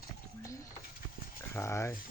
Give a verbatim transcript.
খায়।